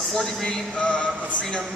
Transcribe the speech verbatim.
four degree uh, of freedom